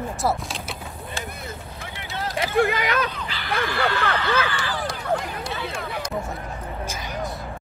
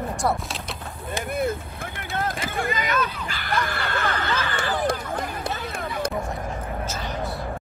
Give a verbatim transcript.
the top.